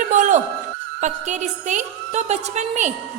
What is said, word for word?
बोलो, पक्के रिश्ते तो बचपन में